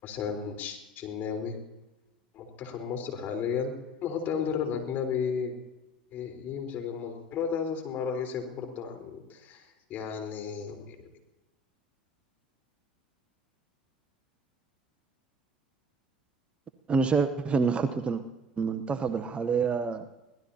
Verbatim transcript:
مثلا الشناوي. منتخب مصر حاليا نحط أي مدرب أجنبي ي- يمسك المنتخب. دلوقتي عايز أسمع رأي يوسف برضه عن يعني أنا شايف إن خطة المنتخب الحالية